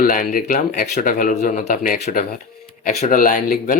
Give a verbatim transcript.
Line লিখলাম, একশোটা ভ্যালুর জন্য তো আপনি একশোটা একশোটা লাইন লিখবেন।